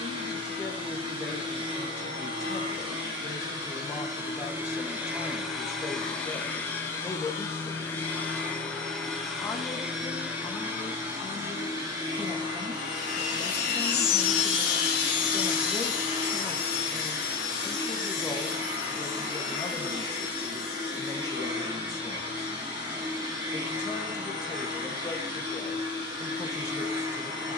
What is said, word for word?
Together with developing each public, there is something remarkable about the same time the stage is there. Oh, what is it? He turned to the table and broke the bread and put his lips to the